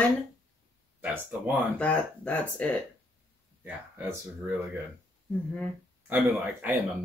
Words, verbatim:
That's the one. That that's it. Yeah, that's really good. Mm-hmm. I mean, like, I am a